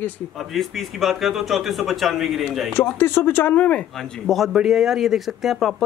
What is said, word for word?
इसकी अब इस पीस की बात करें तो चौंतीस सौ पचानवे की रेंज आएगी। चौंतीस सौ पचानवे में? हाँ जी, बहुत बढ़िया यार। ये देख सकते हैं प्रॉपर